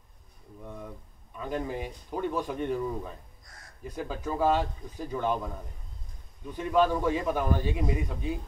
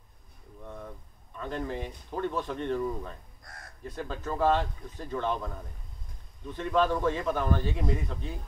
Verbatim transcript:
आंगन में थोड़ी बहुत सब्जी ज़रूर उगाएं, जिससे बच्चों का उससे जुड़ाव बना रहे। दूसरी बात, उनको ये पता होना चाहिए कि मेरी सब्जी